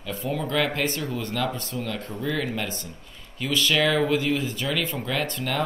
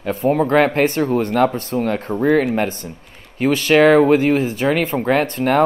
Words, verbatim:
a former Grant Pacer who is now pursuing a career in medicine. He will share with you his journey from Grant to now.